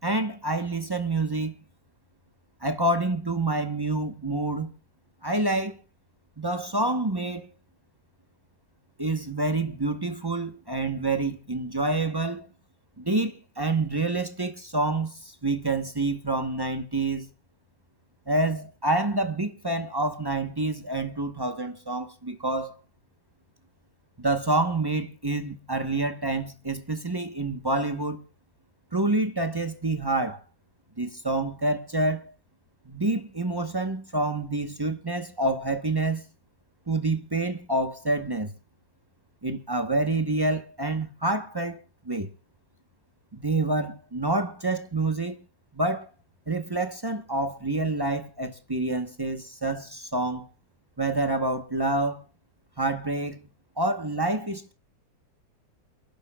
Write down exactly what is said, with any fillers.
and I listen music according to my mu- mood. I like the song made is very beautiful and very enjoyable. Deep and realistic songs we can see from nineties, as I am the big fan of nineties and two thousand songs because the song made in earlier times, especially in Bollywood, truly touches the heart. This song captured deep emotion from the sweetness of happiness to the pain of sadness in a very real and heartfelt way. They were not just music but reflection of real life experiences. Such song, whether about love, heartbreak, or life